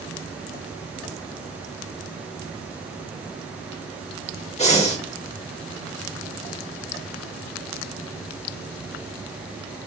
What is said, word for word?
(no speech)